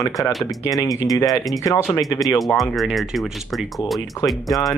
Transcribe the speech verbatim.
want to cut out the beginning, you can do that. And you can also make the video longer in here too, which is pretty cool. You'd click done.